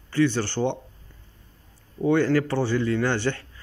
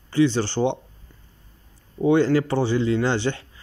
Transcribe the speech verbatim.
بليزير شوا، ويعني بروجي اللي ناجح